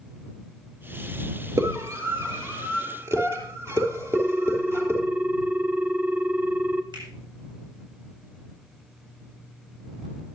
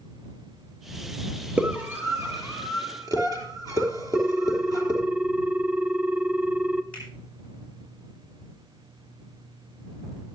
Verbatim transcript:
(no speech)